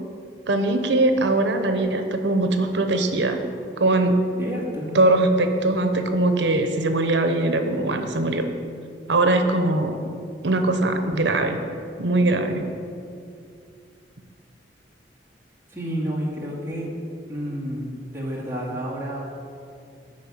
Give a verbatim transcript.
También que ahora la niña está como mucho más protegida, como en todos los aspectos. Antes como que si se moría alguien era como, bueno, se murió. Ahora es como una cosa grave, muy grave. Sí, no, y creo que mm, de verdad ahora